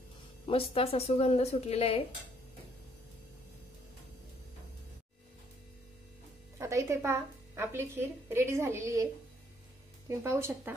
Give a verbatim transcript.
मस्त असा सुगंध सुटलेला आहे। आता इथे पहा आपली खीर रेडी झालेली आहे, तुम्ही पाहू शकता।